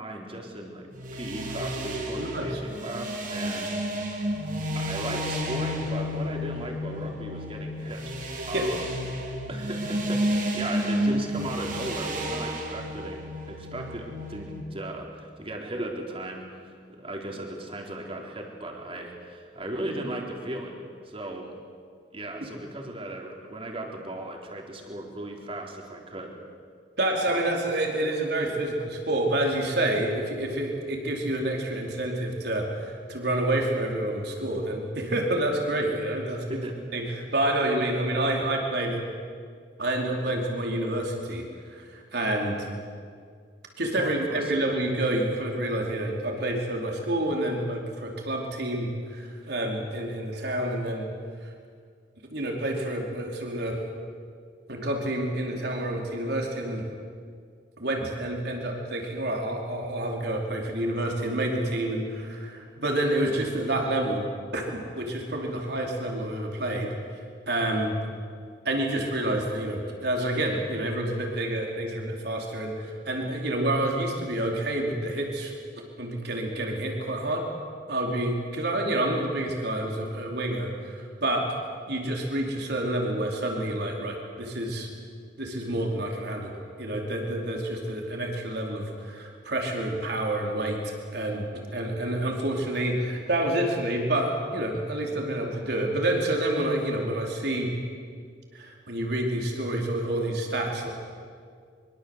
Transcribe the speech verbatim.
I adjusted like P E classes for the rest of the class, and I liked sport, but what I didn't like about rugby was getting pitched. Yeah, it just come out of nowhere. I wasn't expected expected to uh, to get hit at the time. I guess at the times that I got hit, but I I really didn't like the feeling. So yeah, so because of that, when I got the ball, I tried to score really fast if I could. That's, I mean, that's, it, it is a very physical sport, but as you say, if, if it, it gives you an extra incentive to to run away from everyone and score, then that's great, you know, that's good to think. But I know what you mean. I mean, I, I played, I ended up playing for my university, and just every every level you go, you kind of realise, you know, I played for my school, and then like, for a club team um, in, in the town, and then, you know, played for a, a sort of a a club team in the town where I went to university, and went and ended up thinking, all right, I'll, I'll have a go at playing for the university and made the team. And, but then it was just at that level, which is probably the highest level I've ever played. Um, and you just realise that, you know, as again, you know, everyone's a bit bigger, things are a bit faster, and, and you know, where I was used to be okay with the hits, and getting getting hit quite hard, I would be, because I, you know, I'm not the biggest guy, I was a, a winger, but you just reach a certain level where suddenly you're like, right, this is this is more than I can handle. You know, there, there's just a, an extra level of pressure and power and weight, and, and and unfortunately that was it for me. But you know, at least I've been able to do it. But then, so then when I, you know, when I see, when you read these stories or, or these stats,